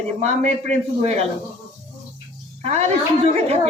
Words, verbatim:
মা মেয়ের প্রেম শুরু হয়ে গেল। আরে সুযোগে থাকে